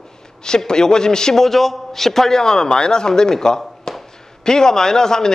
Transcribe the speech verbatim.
십, 요거 지금 십오죠? 십팔 이항하면 마이너스 삼 됩니까? B가 마이너스 삼이면